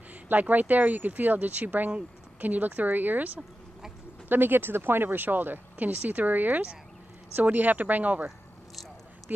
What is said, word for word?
Like right there, you could feel, did she bring, can you look through her ears? Let me get to the point of her shoulder. Can you see through her ears? So what do you have to bring over?